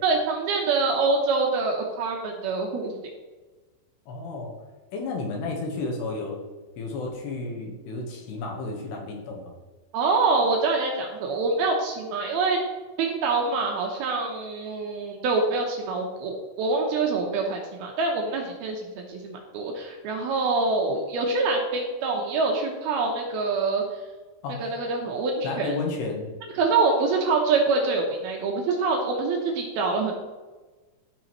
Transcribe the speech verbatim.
对，常见的欧洲的 apartment 的户型。哦，哎，那你们那一次去的时候有，比如说去，比如说骑马或者去蓝冰洞吗？哦，我知道你在讲什么。我没有骑马，因为冰岛马好像，对，我没有骑马，我我我忘记为什么我没有排骑马。但我们那几天行程其实蛮多，然后有去蓝冰洞，也有去泡那个那个那哦，个叫什么温蓝湖泉。温泉。可是我们不是泡最贵最有名那一个，我们是泡我们是自己找了很